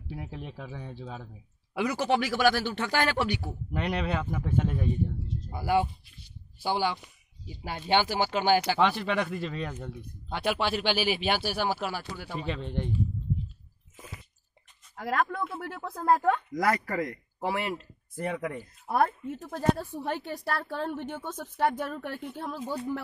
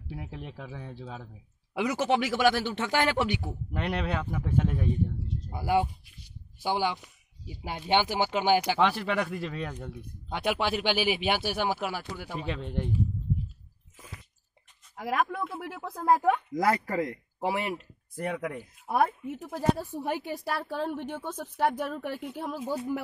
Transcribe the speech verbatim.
पीने के लिए कर रहे हैं जुगाड़ में। अभी रुको, पब्लिक को बुलाते हैं। तुम ठगता है ना पब्लिक को? नहीं नहीं भैया, अपना पैसा ले जाइए जल्दी। लाओ, सब लाओ। इतना ध्यान से मत करना ऐसा। पाँच रुपया रख दीजिए भैया जल्दी से। हाँ चल, पाँच रुपया ले ले, ध्यान से ऐसा मत करना, छोड़ देता हूँ। ठीक है भैया, जाइए। अगर आप लोगों को वीडियो पसंद आए तो लाइक करे, कमेंट, शेयर करें और यूट्यूब पर जाकर सुहाई के स्टार करण वीडियो को सब्सक्राइब जरूर करें, क्योंकि हम लोग बहुत